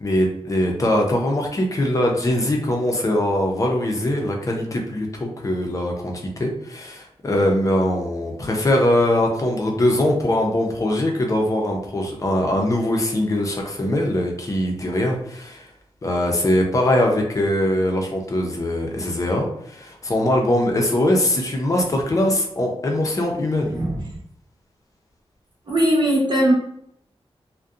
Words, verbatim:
Mais euh, t'as, t'as remarqué que la Gen Z commence à valoriser la qualité plutôt que la quantité. Euh, mais on préfère euh, attendre deux ans pour un bon projet que d'avoir un, projet, un, un nouveau single chaque semaine euh, qui dit rien. Bah, c'est pareil avec euh, la chanteuse euh, S Z A. Son album S O S, c'est une masterclass en émotion humaine. Oui, oui, t'aimes